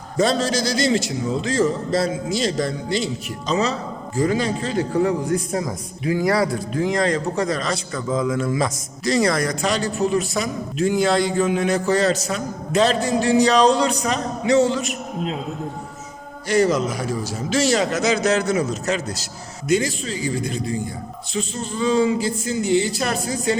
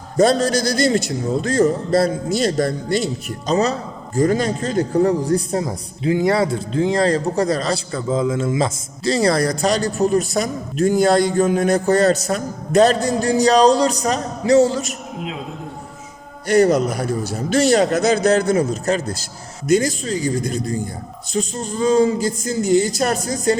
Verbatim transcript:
Ben böyle dediğim için mi oldu? Yok. Ben niye ben neyim ki? Ama görünen köyde kılavuz istemez. Dünyadır. Dünyaya bu kadar aşkla bağlanılmaz. Dünyaya talip olursan, dünyayı gönlüne koyarsan, derdin dünya olursa ne olur? Ne olur? Eyvallah Ali Hocam. Dünya kadar derdin olur kardeş. Deniz suyu gibidir dünya. Susuzluğun gitsin diye içersin, seni